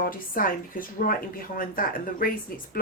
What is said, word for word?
is saying, because writing behind that, and the reason it's